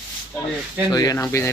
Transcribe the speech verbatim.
So yun ang binili.